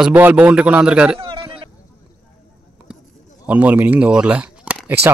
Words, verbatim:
First ball boundary கொண்டு வந்திருக்காரு. One more meaning இந்த ஓவரில் எக்ஸ்ட்ரா